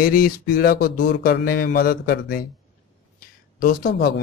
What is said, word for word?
मेरी इस पीड़ा को दूर करने में मदद कर दें। दोस्तों, भगवान